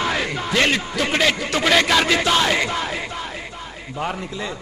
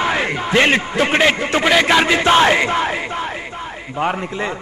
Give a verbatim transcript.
दिल टुकड़े टुकड़े कर देता है। बाहर निकले